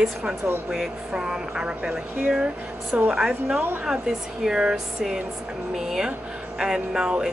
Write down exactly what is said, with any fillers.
This frontal wig from Arabella Hair. So I've known how this hair since May, and now it's